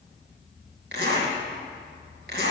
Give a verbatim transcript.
(no speech)